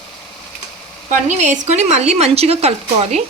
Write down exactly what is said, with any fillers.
ఇవన్నీ వేసుకొని మళ్ళీ మంచిగా కలుపుకోవాలి.